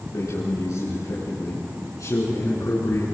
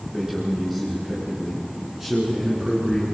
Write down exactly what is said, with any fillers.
Beethoven uses effectively shows inappropriate